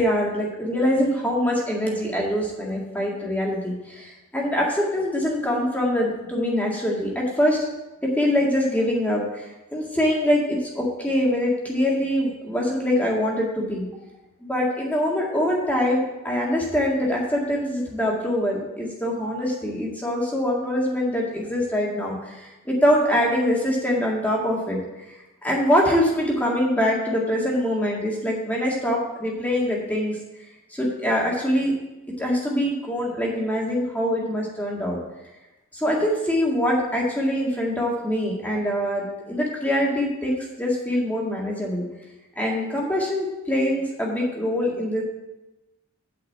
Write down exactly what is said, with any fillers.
Yeah, like realizing how much energy I lose when I fight reality. And acceptance doesn't come from the to me naturally. At first, I feel like just giving up and saying like it's okay when it clearly wasn't like I wanted to be. But in the over, over time, I understand that acceptance is the approval, it's the honesty, it's also acknowledgement that exists right now without adding resistance on top of it. And what helps me to coming back to the present moment is like when I stop replaying the things, should uh, actually it has to be gone like imagining how it must turned out. So I can see what actually in front of me, and uh, in that clarity, things just feel more manageable. And compassion plays a big role in the